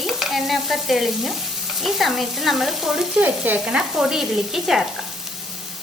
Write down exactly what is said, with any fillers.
ഈ എണ്ണയൊക്കെ തെളിഞ്ഞു. ഈ സമയത്ത് നമ്മൾ പൊടിച്ച് വെച്ചേക്കണ പൊടി ഇതിലേക്ക് ചേർക്കാം.